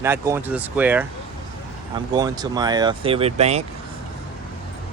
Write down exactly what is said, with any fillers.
not going to the square. I'm going to my uh, favorite bank.